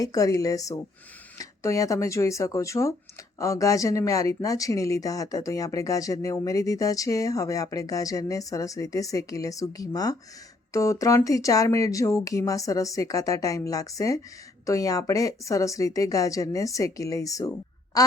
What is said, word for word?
કરી લેશું. તો અહીંયા તમે જોઈ શકો છો ગાજરને મેં આ રીતના છીણી લીધા હતા. તો અહીંયા આપણે ગાજરને ઉમેરી દીધા છે. હવે આપણે ગાજરને સરસ રીતે શેકી લેશું ઘીમાં. તો ત્રણથી ચાર મિનિટ જેવું ઘીમાં સરસ શેકાતા ટાઈમ લાગશે. તો અહીંયા આપણે સરસ રીતે ગાજરને શેકી લઈશું.